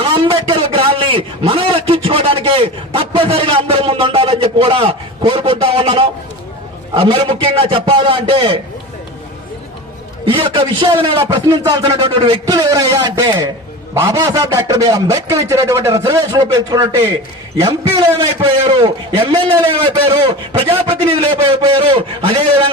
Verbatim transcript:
అంబేద్కర్ విగ్రహాన్ని మనం రక్షించుకోవడానికి తప్పనిసరిగా అందరూ ముందు ఉండాలని చెప్పి కూడా కోరుకుంటా ఉన్నాను. మరి ముఖ్యంగా చెప్పాలా అంటే ఈ యొక్క విషయాల మీద ప్రశ్నించాల్సినటువంటి వ్యక్తులు ఎవరయ్యా అంటే బాబాసాహెబ్ డాక్టర్ బిఆర్ అంబేద్కర్ ఇచ్చినటువంటి రిజర్వేషన్లు పెంచుకున్నట్టు ఎంపీలు ఏమైపోయారు, ఎమ్మెల్యేలు ఏమైపోయారు, ప్రజాప్రతినిధులు ఏమైపోయారు, అదేవిధంగా